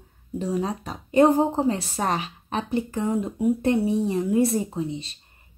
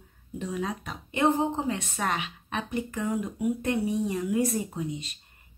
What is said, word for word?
do Natal. Eu vou começar aplicando um teminha nos ícones.